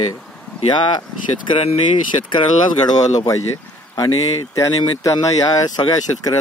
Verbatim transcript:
या शेतकऱ्यांनी शेतकऱ्यालाच घडवलं पाहिजे आणि त्यानिमित्तानं या सगळ्या शेतकऱ्या